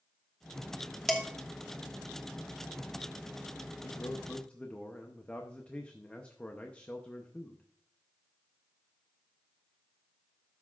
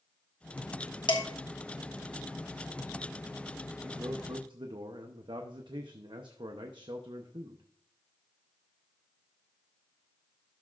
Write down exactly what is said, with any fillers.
Rode close to the door and, without hesitation, asked for a night's shelter and food.